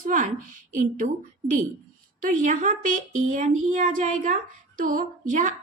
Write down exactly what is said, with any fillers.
One into D. तो यहाँ पे ए एन ही आ जाएगा, तो यह